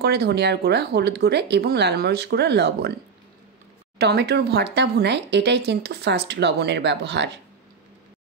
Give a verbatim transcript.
করে ধনিয়ার গুঁড়া, হলুদ গুঁড়া এবং লাল মরিচ গুঁড়া, লবণ। টমেটোর ভর্তা ভুনায় এটাই কিন্তু ফার্স্ট লবণের ব্যবহার।